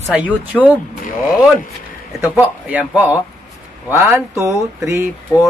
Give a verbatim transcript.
sa YouTube. Yun. Ito po. Ayan po. one, two, three, four.